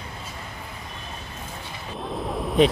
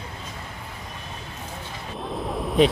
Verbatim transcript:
एक